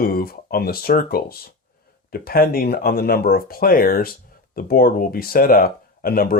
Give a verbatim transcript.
move on the circles. Depending on the number of players, the board will be set up a number